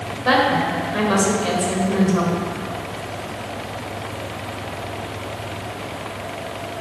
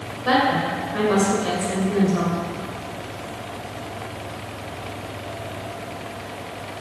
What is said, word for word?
But I mustn't get sentimental.